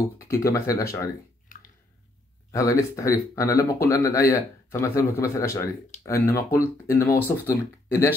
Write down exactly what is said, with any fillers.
كمثل الأشعري. هذا ليس تحريف. أنا لم أقل أن الآية فمثله كمثل الأشعري، إنما قلت إنما وصفت